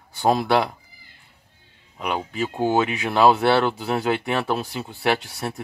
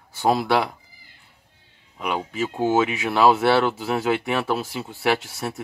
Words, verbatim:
som da, olha lá, o pico original zero duzentos e oitenta, cento e cinquenta e sete, cento e